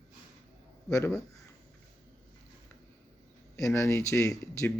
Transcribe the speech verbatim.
બરાબર. એના નીચે જે